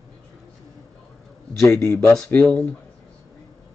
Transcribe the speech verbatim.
J D Busfield,